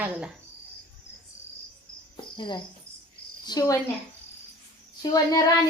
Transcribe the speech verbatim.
लागला हे काय शिवण्या शिवण्या राणी